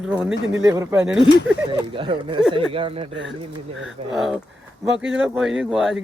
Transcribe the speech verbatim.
Drone ਨਹੀਂ ਜਿੰਨੀ labour ਪੈ ਜਾਣੀ। ਸਹੀ ਗੱਲ ਉਹਨੇ ਸਹੀ ਗੱਲ ਉਹਨੇ ਡਰੋਨ ਨਹੀਂ ਜਿੰਨੀ ਲੇਬਰ ਪੈ। ਬਾਕੀ ਚਲੋ ਕੋਈ ਨਹੀਂ, ਗਵਾਚ